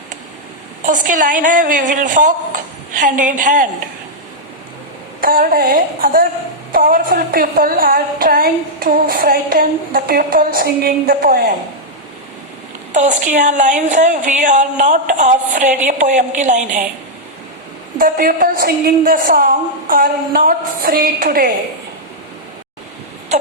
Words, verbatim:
उसकी लाइन है we will walk hand in hand. Third है other powerful people are trying to frighten the people singing the poem. तो उसकी यहाँ lines है वी आर नॉट अफ्रेड, ये poem की लाइन है। The people singing the song are not free today.